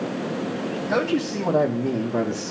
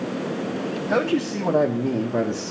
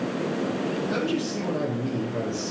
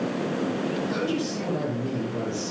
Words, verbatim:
Don't you see what I mean by the